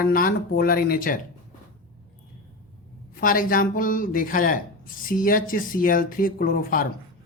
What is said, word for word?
non-polar in nature. For example देखा जाए C H C L three chloroform